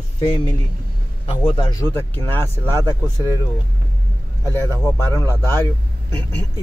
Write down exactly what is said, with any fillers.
Family, a Rua da Ajuda, que nasce lá da Conselheiro, aliás, da Rua Barão Ladário.